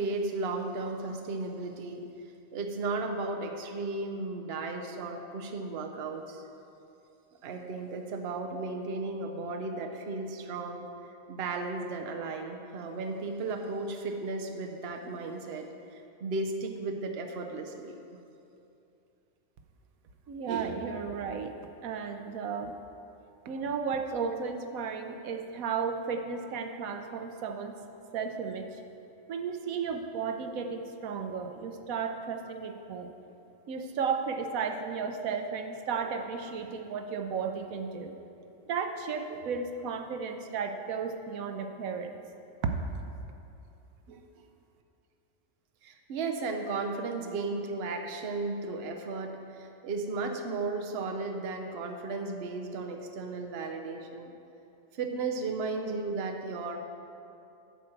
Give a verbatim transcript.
creates long term sustainability. It's not about extreme diets or pushing workouts. I think it's about maintaining a body that feels strong, balanced, and aligned. Uh, when people approach fitness with that mindset, they stick with it effortlessly. Yeah, you're right. And uh, you know what's also inspiring is how fitness can transform someone's self image. When you see your body getting stronger, you start trusting it more. You stop criticizing yourself and start appreciating what your body can do. That shift builds confidence that goes beyond appearance. Yes, and confidence gained through action, through effort, is much more solid than confidence based on external validation. Fitness reminds you that your